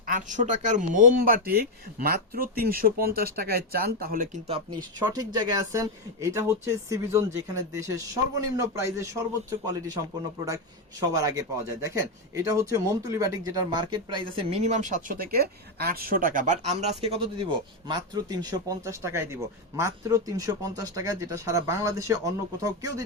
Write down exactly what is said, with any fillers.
আটশো টাকার মোম বাটিক মাত্র তিনশো পঞ্চাশ টাকায় চান তাহলে কিন্তু আপনি সঠিক জায়গায় আছেন। এটা হচ্ছে সিভিজন, যেখানে দেশের সর্বনিম্ন প্রাইসে সর্বোচ্চ কোয়ালিটি সম্পন্ন প্রোডাক্ট সবার আগে পাওয়া যায়। দেখেন এটা হচ্ছে মোমতুলি বাটিক, যেটার মার্কেট প্রাইস আছে মিনিমাম সাতশো থেকে আটশো টাকা, বাট আমরা আজকে কত দিব? মাত্র তিনশো পঞ্চাশ টাকায় দিব, মাত্র তিনশো পঞ্চাশ টাকা, যেটা সারা বাংলাদেশে অন্য কোথাও কেউ